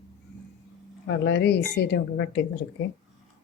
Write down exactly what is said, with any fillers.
വളരെ ഈസി ആയിട്ട് നമുക്ക് കട്ട് ചെയ്തെടുക്കാം.